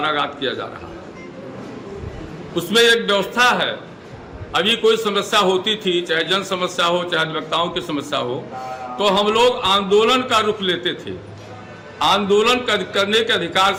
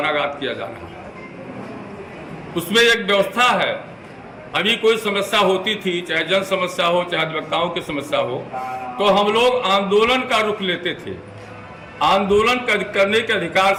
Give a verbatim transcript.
आगाज किया जा रहा है। उसमें एक व्यवस्था है, अभी कोई समस्या होती थी, चाहे जन समस्या हो चाहे अधिवक्ताओं की समस्या हो, तो हम लोग आंदोलन का रुख लेते थे। आंदोलन करने के अधिकार